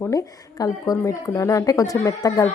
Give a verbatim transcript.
కలుపుకొని పెట్టుకున్నాను. అంటే కొంచెం మెత్తగా